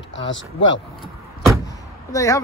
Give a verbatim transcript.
as well. And there you have it.